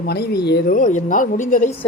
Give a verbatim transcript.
மனைவி ஏதோ என்னால் முடிந்ததை